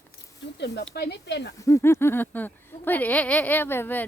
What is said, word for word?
จุดจนแบบไปไม่เป็นอ่ะเพื่อนเอ๊ะเอ๊ะเอ๊ะแบบ